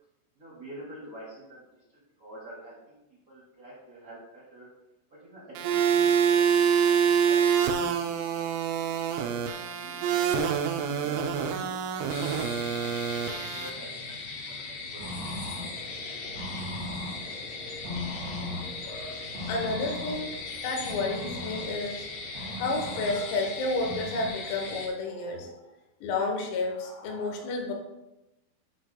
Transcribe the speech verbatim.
You know, wearable devices and digital records are helping people track their health better. But you know, education is still missing that practical application. Students must learn how to use technology without fear of judgment for the many workplaces. Another thing that worries me is how stressed healthcare workers have become over the years. Long shifts, emotional